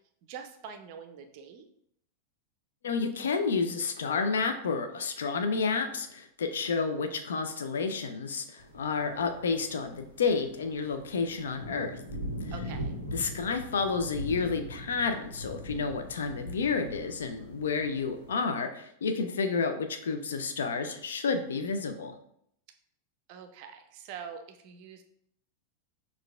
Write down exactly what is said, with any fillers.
just by knowing the date? Now, you can use a star map or astronomy apps that show which constellations are up based on the date and your location on Earth. Okay. The sky follows a yearly pattern, so if you know what time of year it is and where you are, you can figure out which groups of stars should be visible. Okay. So if you use